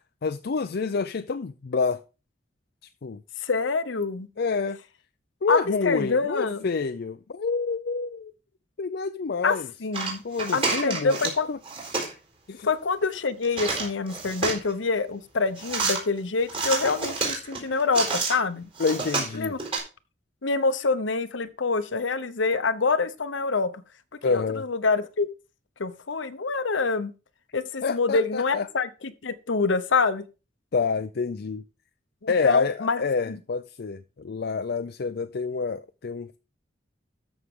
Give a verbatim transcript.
As duas vezes eu achei tão blá. Tipo, Sério? é, não é ruim, não é Amsterdã, feio, mas não tem nada demais. assim, Como no Amsterdã foi quando, fumo. foi quando eu cheguei assim, em Amsterdã, que eu vi eh, os predinhos daquele jeito, que eu realmente me senti na Europa, sabe? Eu Me, entendi. emo- me emocionei, falei, poxa, realizei, agora eu estou na Europa. Porque em outros Aham. lugares que, eu- que eu fui, não era esses modelos, não era essa arquitetura, sabe? Tá, entendi. É, Então, aí- mas é, assim, pode ser. Lá, lá em Amsterdã tem uma, tem um